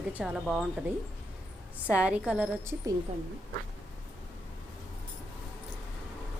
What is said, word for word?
ఇది చాలా బాగుంటుంది. శారీ కలర్ వచ్చి పింక్ అండి.